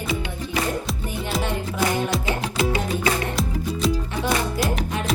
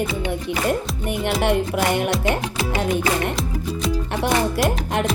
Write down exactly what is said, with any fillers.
ഇത് നോക്കിയിട്ട് നിങ്ങളുടെ അഭിപ്രായങ്ങളൊക്കെ അറിയിക്കണേ. അപ്പോൾ നമുക്ക് അടുത്ത